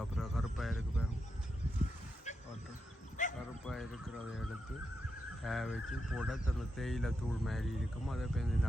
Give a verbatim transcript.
அப்புறம் கருப்பாக இருக்குது பாருங்க, கருப்பாக இருக்கிறத எடுத்து காய வச்சு போட அந்த தேயிலை தூள் மாதிரி இருக்கும். அதை இப்போ